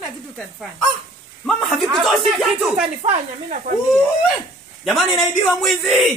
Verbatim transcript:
Ah, mama havipi toa siku yetu. Utanifanya mimi nakwambia. Jamani naibiwa mwizi.